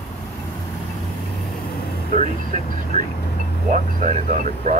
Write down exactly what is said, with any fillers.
thirty-sixth Street. Walk sign is on the cross.